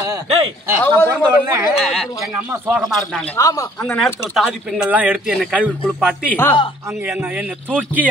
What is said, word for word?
எங்க அம்மா சோகமா இருந்தாங்க. அந்த நேரத்துல தாதி பெண்கள் எல்லாம் எடுத்து என்ன கழுவி குளிப்பாட்டி அங்க என்ன தூக்கி